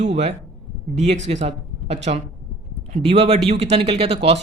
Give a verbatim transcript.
You bye D x के साथ। अच्छा D Y by D you कितना निकल के आता है, कॉस